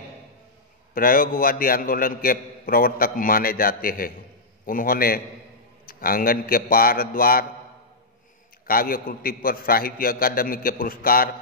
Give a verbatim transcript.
प्रयोगवादी आंदोलन के प्रवर्तक माने जाते हैं। उन्होंने आंगन के पार द्वार काव्य कृति पर साहित्य अकादमी के पुरस्कार,